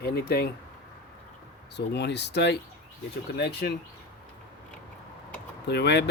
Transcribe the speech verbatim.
anything. So once it's tight, get your connection, put it right back.